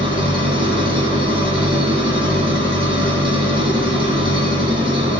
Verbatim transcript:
(no speech)